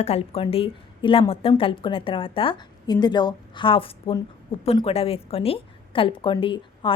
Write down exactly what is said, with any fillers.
కలుపుకోండి. ఇలా మొత్తం కలుపుకున్న తర్వాత ఇందులో హాఫ్ స్పూన్ ఉప్పును కూడా వేసుకొని కలుపుకోండి.